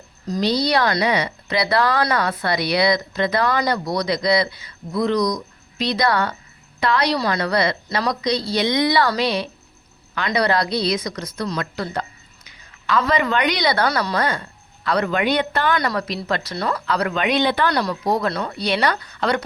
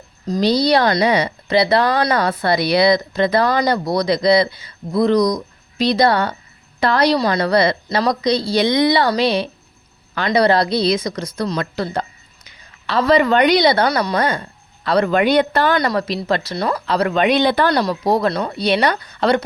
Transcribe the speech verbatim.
மெய்யான பிரதான ஆசாரியர், பிரதான போதகர், குரு, பிதா, தாயுமானவர் நமக்கு எல்லாமே ஆண்டவராகிய இயேசு கிறிஸ்து மட்டும்தான். அவர் வழியில் தான் நம்ம அவர் வழியைத்தான் நம்ம பின்பற்றணும், அவர் வழியில் தான் நம்ம போகணும். ஏன்னா அவர்